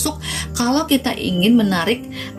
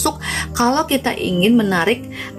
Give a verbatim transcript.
Kalau kita ingin menarik